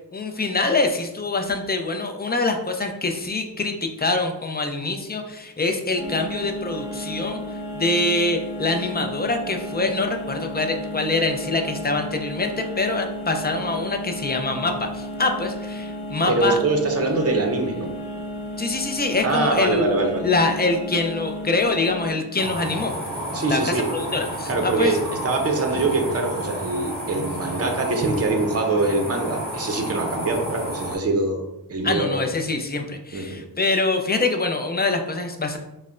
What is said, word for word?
Un final eh, sí estuvo bastante bueno. Una de las cosas que sí criticaron como al inicio es el cambio de producción de la animadora que fue, no recuerdo cuál, era- cuál era en sí la que estaba anteriormente, pero pasaron a una que se llama Mapa. Ah, pues Pero esto Mapa. estás hablando del anime, ¿no? Sí, sí, sí, sí, es como Ah, vale, vale, vale, el, vale. la, el quien lo creó, digamos, el quien los animó, Sí, la sí, casa sí. productora. Claro, Ah, pues, porque estaba pensando yo que, claro, o sea, el, el mangaka, que es el que ha dibujado el manga, ese sí que no ha cambiado, claro, ese ha sido el ah, no, no, mismo. ese sí, siempre. Ujú. Pero fíjate que, bueno, una de las cosas bas-